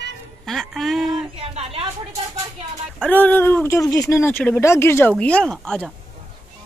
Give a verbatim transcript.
अरे रुक जा, रुक जा, इसने ना छेड़े बेटा, गिर जाओगी। आजा।